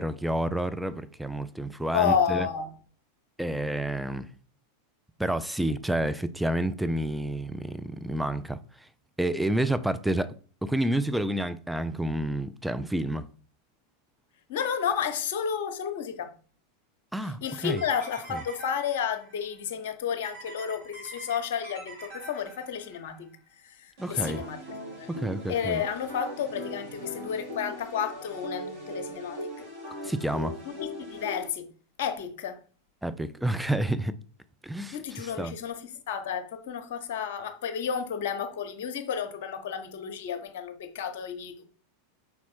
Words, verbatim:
Rocky Horror perché è molto influente. Oh, E- Però sì, cioè effettivamente mi, mi- mi manca. E, e invece a parte, cioè, quindi musical quindi anche- è anche un, cioè, un film. no, no, no, è solo, solo musica. Ah, Il ok. film l'ha l'ha Ok. fatto fare a dei disegnatori anche loro presi sui social, gli ha detto per favore fate le cinematic. Le Ok, cinematic. ok, ok, E ok. hanno fatto praticamente queste due ore e quarantaquattro, una di tutte le cinematic. Come si chiama? Tutti tipi diversi. Epic. Epic, ok. Io ti Ci giuro, mi sta. ci sono fissata, è proprio una cosa. Ma poi io ho un problema con i musical e ho un problema con la mitologia, quindi hanno beccato i miei